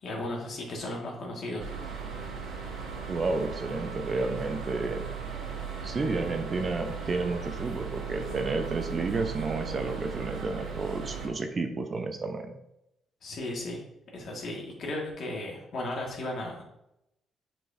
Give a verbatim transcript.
y algunos así que son los más conocidos. Wow, excelente, realmente. Sí, Argentina tiene mucho fútbol, porque tener tres ligas no es algo que suelen tener todos los equipos, honestamente. Sí, sí, es así. Y creo que, bueno, ahora sí van a,